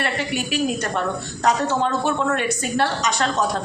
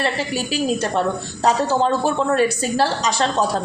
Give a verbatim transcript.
একটা ক্লিপিং নিতে পারো, তাতে তোমার উপর কোনো রেড সিগন্যাল আসার কথা